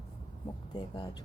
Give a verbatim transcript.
목대가